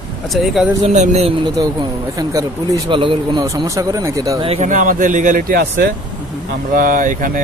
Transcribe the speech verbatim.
আচ্ছা, এই কাজের জন্য এমনি মূলত এখানকার পুলিশ বা লোকাল কোনো সমস্যা করে নাকি? এটা এখানে আমাদের লিগ্যালিটি আছে, আমরা এখানে